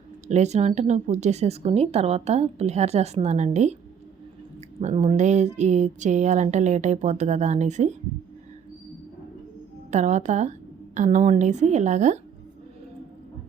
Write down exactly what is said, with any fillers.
లేచిన వెంటనే పూజ చేసేసుకుని తర్వాత పులిహోర చేస్తున్నానండి. ముందే ఈ చేయాలంటే లేట్ అయిపోద్ది కదా అనేసి తర్వాత అన్నం వండేసి ఇలాగా